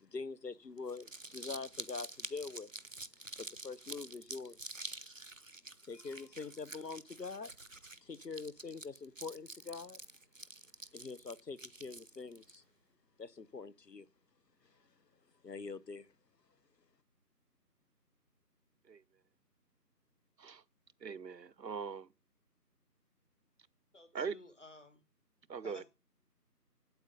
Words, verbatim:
the things that you were designed for God to deal with. But the first move is yours. Take care of the things that belong to God. Take care of the things that's important to God. And He'll start taking care of the things that's important to you. Now yield there. Amen. Amen. Um. So to, um. Oh, go ahead.